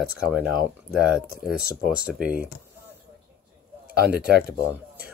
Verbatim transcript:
that's coming out that is supposed to be undetectable.